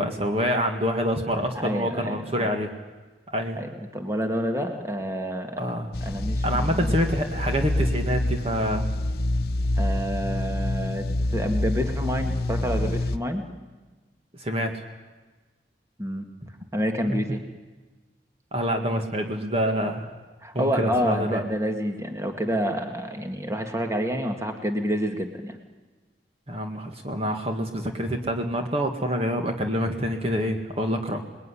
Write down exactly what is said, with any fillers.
بقى سواق عند واحد اسمر اصلا وهو ايوه كان ايوه عنصري ايوه عليهم. ايوه. ايوه. طب ولا ده ولا ده، آه اه. انا انا عامة نفسي. سمعت ح- حاجات التسعينات دي ف آه ذا بيتر مايند، اتفرجت على ذا بيتر مايند. سمعت. امريكان بيوتي. اه لا، ده ما سمعتوش ده. هو ممكن اسمعه اه ده ده دلوقتي. لذيذ يعني، لو كده يعني روح اتفرج عليه يعني، وانصحك بجد بيه، لذيذ جدا يعني. يا عم خلص، انا هخلص مذاكرتي بتاعت النهارده واتفرج عليها وابقى اكلمك تاني كده، ايه اقول لك رأيي.